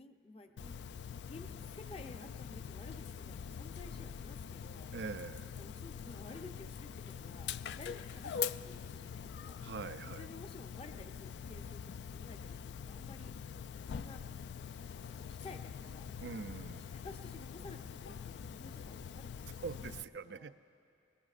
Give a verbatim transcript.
まあ、世界にあったんです悪口とか存在しはしますけど、えー、悪口をするってことは誰かに話すっていうことは、はいはい、それでもしもバレたりするっていうことを考えたりするとあんまりそんな控えたりとか、うん、私として残さなくてもいいっていうことがある。そうですよね。